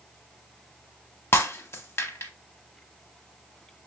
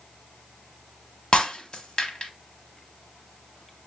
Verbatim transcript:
(no speech)